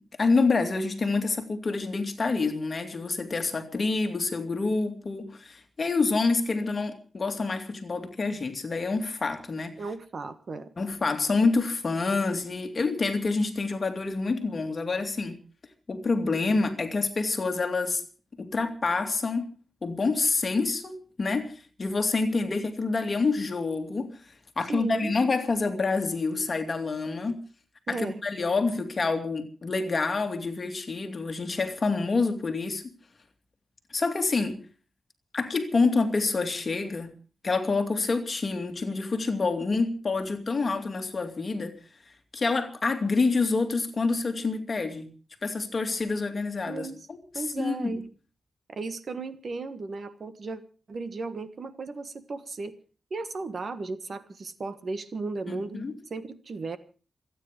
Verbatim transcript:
Aí no Brasil, a gente tem muito essa cultura de identitarismo, né? De você ter a sua tribo, o seu grupo. E aí os homens, querendo ou não, gostam mais de futebol do que a gente. Isso daí é um fato, né? É um fato, é. É um fato. São muito fãs e eu entendo que a gente tem jogadores muito bons. Agora, sim, o problema é que as pessoas, elas ultrapassam o bom senso, né? De você entender que aquilo dali é um jogo. Aquilo dali Sim, não vai fazer o Brasil sair da lama. Aquilo é. dali, óbvio que é algo legal e divertido, a gente é famoso por isso. Só que assim, a que ponto uma pessoa chega que ela coloca o seu time, um time de futebol, num pódio tão alto na sua vida, que ela agride os outros quando o seu time perde? Tipo essas torcidas organizadas. Como Pois é. assim? É isso que eu não entendo, né? A ponto de agredir alguém, porque uma coisa é você torcer. E é saudável, a gente sabe que os esportes, desde que o mundo é mundo, Uhum. sempre tiver.